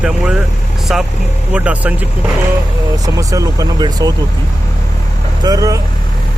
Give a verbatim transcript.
त्यामुळे साप व डासांची खूप समस्या लोकांना भेडसावत होती. तर